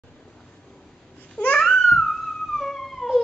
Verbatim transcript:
(no speech)